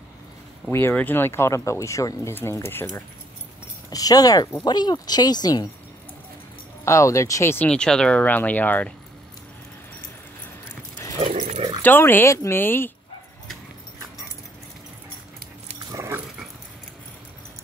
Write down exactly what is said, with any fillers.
We originally called him, but we shortened his name to Sugar. Sugar, what are you chasing? Oh, they're chasing each other around the yard. Don't hit me!